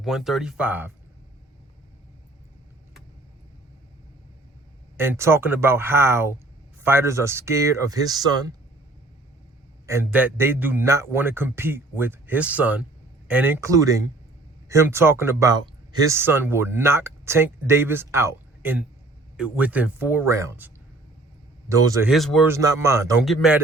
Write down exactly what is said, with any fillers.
one thirty-five. And talking about how fighters are scared of his son and that they do not want to compete with his son, and including him talking about his son will knock Tank Davis out in within four rounds. Those are his words, not mine. Don't get mad at